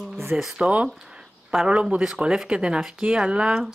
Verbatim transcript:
ζεστό, παρόλο που δυσκολεύεται να βγει, αλλά